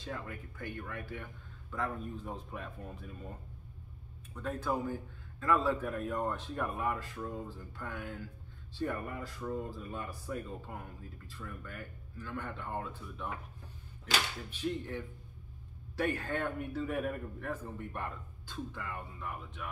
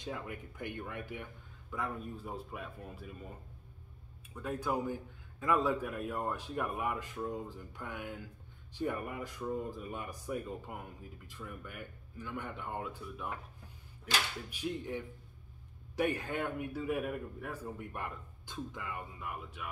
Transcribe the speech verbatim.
chat where they can pay you right there. But I don't use those platforms anymore. But they told me, and I looked at her yard, she got a lot of shrubs and pine. She got a lot of shrubs and a lot of sago palms need to be trimmed back. And I'm gonna have to haul it to the dump. If, if she, if they have me do that, that's gonna be about a two thousand dollar job.